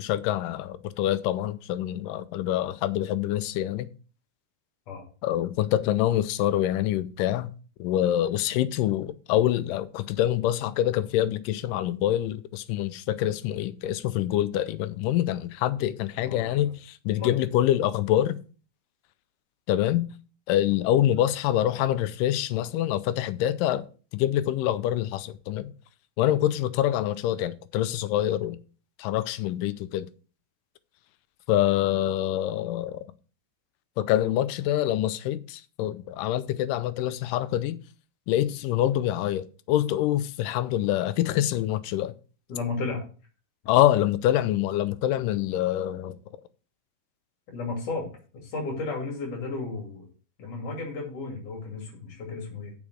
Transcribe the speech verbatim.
بشجع البرتغال طبعا عشان انا بقى حد بيحب ميسي يعني. اه. وكنت اتمناهم يخسروا يعني وبتاع و- وصحيت واول كنت دايما بصحى كده، كان في ابلكيشن على الموبايل اسمه مش فاكر اسمه ايه، كان اسمه في الجول تقريبا. المهم كان حد كان حاجه اه. يعني بتجيب لي كل الاخبار. تمام. ال- اول ما بصحى بروح اعمل ريفريش مثلا او فاتح الداتا تجيب لي كل الاخبار اللي حصلت. تمام. وانا ما كنتش بتفرج على ماتشات يعني، كنت لسه صغير وما اتحركش من البيت وكده. ف فكان الماتش ده لما صحيت عملت كده، عملت نفس الحركه دي، لقيت رونالدو بيعيط، قلت اوف الحمد لله اكيد خسر الماتش بقى. لما طلع. اه لما طلع من الم... لما طلع من ال... لما اتصاب اتصاب وطلع ونزل بداله. لما المهاجم جاب جون اللي هو كان اسود، مش فاكر اسمه ايه.